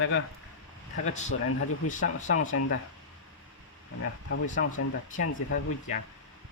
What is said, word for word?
那个它个齿轮它就会上上升的，有没有？它会上升的，片子它会讲